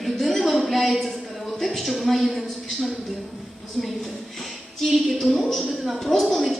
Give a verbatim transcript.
людини виробляється стереотип, що вона є неуспішна людина. Розумієте? Тільки тому, що дитина просто не